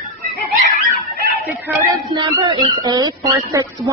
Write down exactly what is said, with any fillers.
Dakota's number is A four six one.